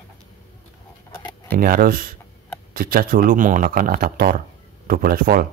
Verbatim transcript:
Ini harus dicas dulu menggunakan adaptor dua belas volt.